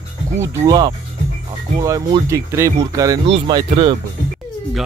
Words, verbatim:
cu dulap. Acolo ai multe treburi care nu-ți mai trebuie.